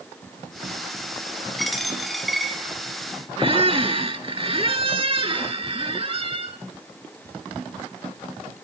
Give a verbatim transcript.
(no speech)